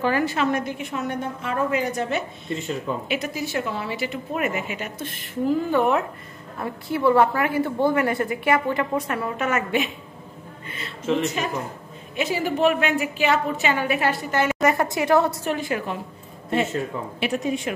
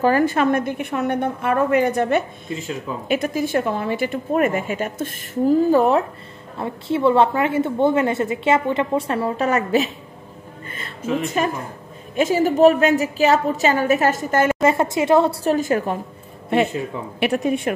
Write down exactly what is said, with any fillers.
করেন সামনের দিকে স্বর্ণের দাম আরো বেড়ে যাবে। তিরিশের কম, এটা তিরিশের কম। আমি এটা একটু পরে দেখাই, এটা এত সুন্দর আমি কি বলবো। আপনারা কিন্তু বলবেন এসে যে ক্যাপ ওইটা পড়ছে আমি ওটা লাগবে, বুঝছেন? এসে কিন্তু বলবেন যে ক্যাপ ওর চ্যানেল দেখে আসছি, তাইলে দেখাচ্ছি। এটাও হচ্ছে চল্লিশের কম, এটা তিরিশের